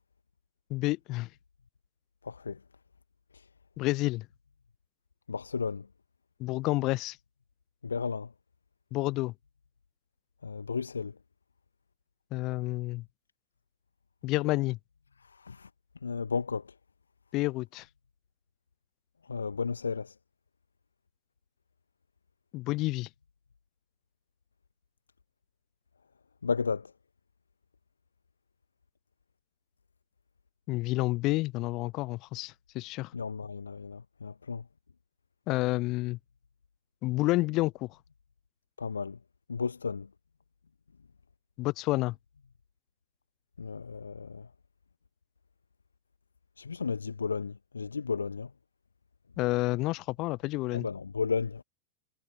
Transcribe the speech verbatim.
B. Parfait. Brésil. Barcelone. Bourg-en-Bresse. Berlin. Bordeaux. Euh, Bruxelles. Euh, Birmanie. Euh, Bangkok. Beyrouth. Euh, Buenos Aires. Bolivie. Bagdad. Une ville en B, il doit en avoir encore en France, c'est sûr. Il y en a, il y en a, il y en a, il y en a plein. Euh, Boulogne-Billancourt. Pas mal. Boston. Botswana. Euh... Je sais plus si on a dit Bologne. J'ai dit Bologne. Hein. Euh, non, je crois pas, on n'a pas dit Ah Bologne. bah non, Bologne.